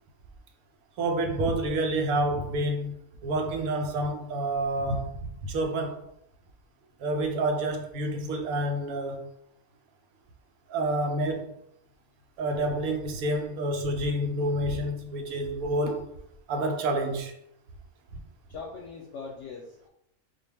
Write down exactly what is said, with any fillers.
Hobbit both really have been working on some uh, Chopin, uh, which are just beautiful and uh, uh, made uh, doubling same uh, Suji implementations, which is whole other challenge. Chopin is gorgeous.